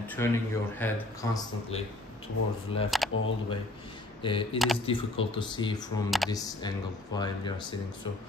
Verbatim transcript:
turning your head constantly towards the left all the way, uh, it is difficult to see from this angle while you are sitting. So